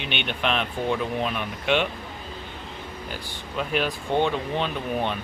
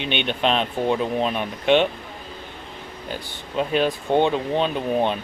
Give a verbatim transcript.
You need to find four to one on the cup. That's what well, here's four to one to one.